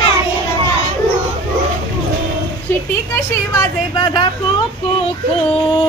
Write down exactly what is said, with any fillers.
शिटी कशी वाजे बघा, कू कू कू.